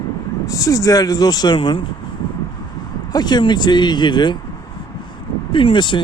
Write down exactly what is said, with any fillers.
Siz değerli dostlarımın hakemlikle ilgili bilmesini